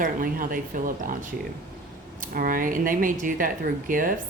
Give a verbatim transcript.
certainly how they feel about you. All right, and they may do that through gifts.